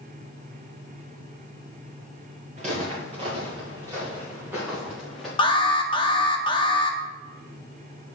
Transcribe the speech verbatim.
(no speech)